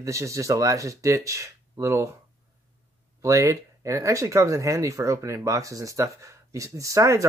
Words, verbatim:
This is just a lattice ditch little blade, and it actually comes in handy for opening boxes and stuff. These, these sides